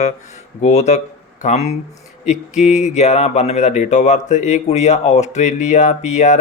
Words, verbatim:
ਗੋਤ ਖੰਭ, ਇੱਕੀ ਗਿਆਰਾਂ ਬਾਨਵੇਂ ਦਾ ਡੇਟ ਆਫ ਬਰਥ। ਇਹ ਕੁੜੀ ਆ ਆਸਟ੍ਰੇਲੀਆ ਪੀ ਆਰ